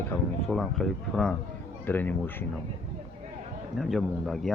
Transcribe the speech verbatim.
Tabii solan kayıp falan direni moşinam. Ne acaba bunda?